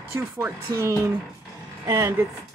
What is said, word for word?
two fourteen, and it's